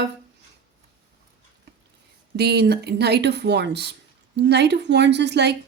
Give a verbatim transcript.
the Knight of Wands. Knight of Wands is like